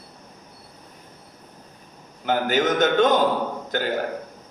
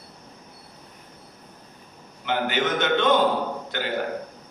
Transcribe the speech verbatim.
మన దేవునితోటూ తిరగాలి.